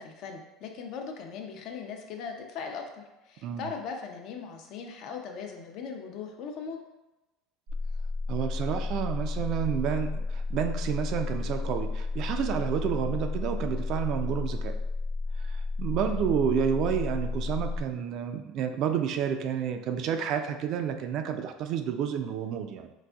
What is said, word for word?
الفن، لكن برضه كمان بيخلّي الناس كده تتفاعل أكتر. إمم. تعرف بقى فنانين معاصرين حققوا توازن ما بين الوضوح والغموض؟ هو بصراحة مثلًا بان بانكسي مثلًا كان مثال قوي، بيحافظ على هويته الغامضة كده وكان بيتفاعل مع جمهوره بذكاء. برضه يايوي يعني كوساما كان يعني برضه بيشارك يعني كانت بتشارك حياتها كده لكنها كانت بتحتفظ بجزء من الغموض يعني.